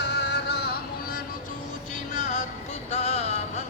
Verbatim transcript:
రాములను చూచిన అద్భుతాలను